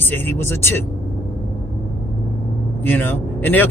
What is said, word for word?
said he was a two. You know, and they'll